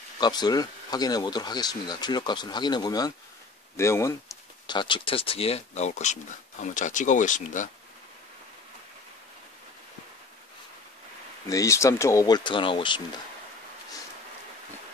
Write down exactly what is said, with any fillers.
값을 확인해 보도록 하겠습니다. 출력 값을 확인해 보면 내용은 좌측 테스트기에 나올 것입니다. 한번 자 찍어 보겠습니다. 네, 이십삼 점 오 볼트가 나오고 있습니다.